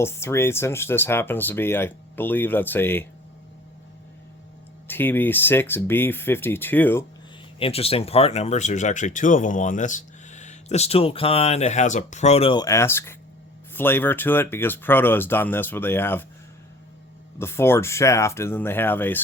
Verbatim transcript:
three eighths inch. This happens to be, I believe that's a T B six B fifty-two. Interesting part numbers. There's actually two of them on this. This tool kind of has a Proto-esque flavor to it because Proto has done this where they have the forged shaft and then they have a